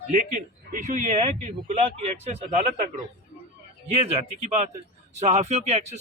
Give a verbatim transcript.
लेकिन इशू ये है कि वकला की एक्सेस अदालत तक रोक, ये ज़ाती की बात है। सहाफ़ियों के एक्सेस